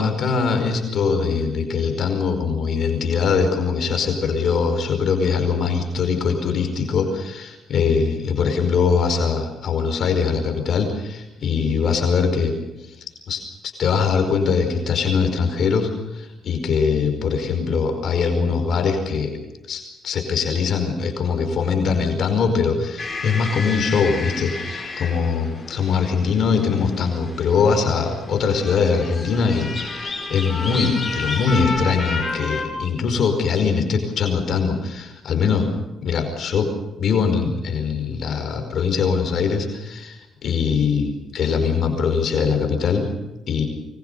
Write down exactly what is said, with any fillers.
Acá esto de, de que el tango como identidad es como que ya se perdió, yo creo que es algo más histórico y turístico. Eh, que, por ejemplo, vos vas a, a Buenos Aires, a la capital, y vas a ver que te vas a dar cuenta de que está lleno de extranjeros y que, por ejemplo, hay algunos bares que se especializan, es como que fomentan el tango, pero es más como un show, ¿viste? Como somos argentinos y tenemos tango, pero vos vas a otras ciudades de Argentina y es muy, pero muy extraño que incluso que alguien esté escuchando tango. Al menos, mira, yo vivo en, en la provincia de Buenos Aires, y que es la misma provincia de la capital, y